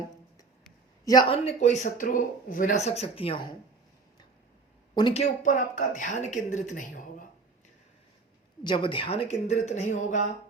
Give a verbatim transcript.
या अन्य कोई शत्रु विनाशक शक्तियां हों, उनके ऊपर आपका ध्यान केंद्रित नहीं होगा। जब ध्यान केंद्रित नहीं होगा